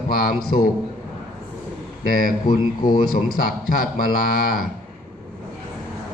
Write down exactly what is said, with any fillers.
ความสุขแด่คุณครูสมศักดิ์ชาติมาลา